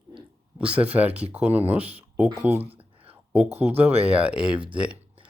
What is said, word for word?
Bu seferki konumuz okul, okulda veya evde